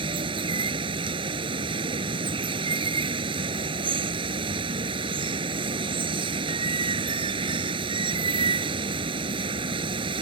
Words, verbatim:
(no speech)